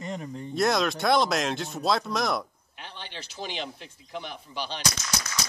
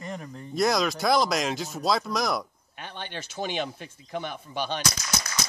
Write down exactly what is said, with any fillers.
enemy. Yeah, there's Taliban. Just wipe them out. Act like there's twenty of them fixed to come out from behind.